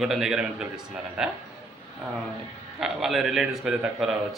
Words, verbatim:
నూట దగ్గర వెంట్రుకలు తీస్తున్నారంట. వాళ్ళ రిలేటివ్స్ కొద్దిగా తక్కువ రావచ్చు.